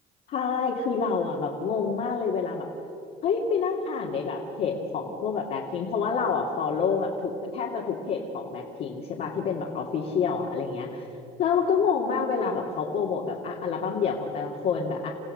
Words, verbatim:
ใช่คือเราอ่ะแบบงงมากเลยเวลาแบบเฮ้ยไปนั่งอ่านในแบบเพจของพวกแบบแบ็คพิงเพราะว่าเราอ่ะฟอลโล่แบบทุกแทบจะทุกเพจของแบ็คพิงใช่ปะที่เป็นแบบออฟฟิเชียลอะไรเงี้ยแล้วก็งงมากเวลาแบบเขาโปรโมทแบบอ่ะอัลบั้มเดี่ยวของแต่ละคนแบบอ่ะ